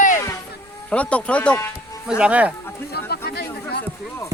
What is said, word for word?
저녁 떡 저녁 떡 뭐 이상해